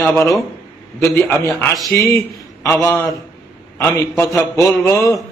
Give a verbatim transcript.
আবারও যদি আমি আসি আবার আমি কথা বলবো।